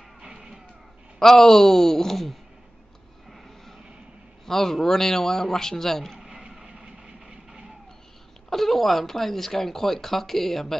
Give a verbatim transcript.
Oh! I was running away at Ration's End. I don't know why I'm playing this game quite cocky. I bet.